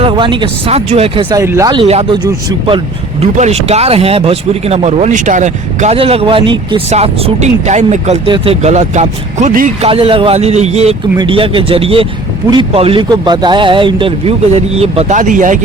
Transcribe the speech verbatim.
लगवानी के साथ जो है खेसारी लाल यादव जो सुपर डुपर स्टार हैं, भोजपुरी के नंबर वन स्टार है, काजल अगवानी के साथ शूटिंग टाइम में करते थे गलत काम। खुद ही काजल अगवानी ने ये एक मीडिया के जरिए पूरी पब्लिक को बताया है, इंटरव्यू के जरिए ये बता दिया है कि